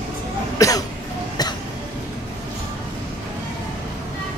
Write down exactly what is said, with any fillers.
(no speech)